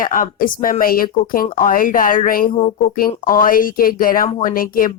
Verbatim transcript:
अब इसमें मैं ये कुकिंग ऑयल डाल रही हूँ। कुकिंग ऑयल के गर्म होने के